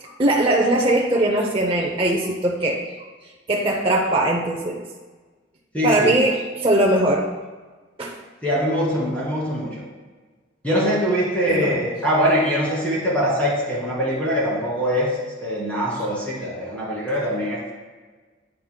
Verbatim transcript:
La, la, la serie coreana tienen ahí su toque que te atrapa, entonces, Sí, para sí. mí son lo mejor. Sí, a mí me gusta, a mí me gusta mucho. Yo no sé si tú Qué viste. Ah, bueno, y yo no sé si viste Parasites, que es una película que tampoco es este, nada suavecita. Es una película que también es